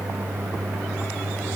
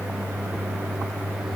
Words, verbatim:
(no speech)